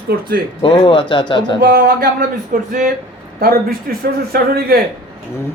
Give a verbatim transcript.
করছে। ও আচ্ছা আচ্ছা আচ্ছা, বাবা মাকে আমরা মিস করছি, তার বৃষ্টির শ্বশুর শাশুড়িকে